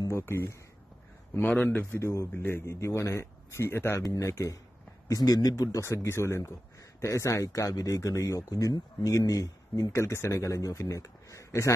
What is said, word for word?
mbokk yi ma doon def vidéo bi léegi di wane fii état bi ñu nekkee gis ngeen nit bu dox sax gisoo leen ko te instant yi cas bi day gën a yokk ñun ñu ngi nii ñu ngi quelques sénégalais ñoo fi nekk.